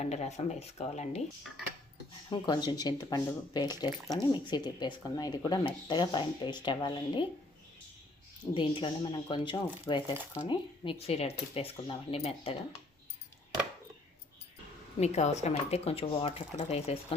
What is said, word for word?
పండు రసం వేసుకోవాలండి. కొంచెం చింతపండు పేస్ట్ వేసుకొని మిక్సీ తిప్పేసుకుందాం. ఇది కూడా మెత్తగా ఫైన్ పేస్ట్ అవ్వాలండి. దీంట్లోనే మనం కొంచెం ఉప్పు వేసేసుకొని మిక్సీ రెడ్ తిప్పేసుకుందామండి మెత్తగా. మీకు అవసరమైతే కొంచెం వాటర్ కూడా వేసేసుకొని